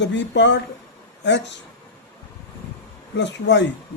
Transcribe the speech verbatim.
the b part x plus y